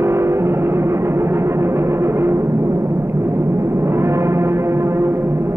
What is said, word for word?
(no speech)